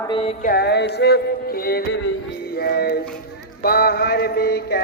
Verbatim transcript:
में कैसे खेल रही है, बाहर में